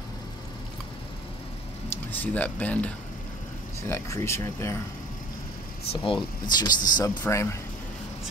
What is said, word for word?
See that bend? See that crease right there? It's the whole. It's just the subframe.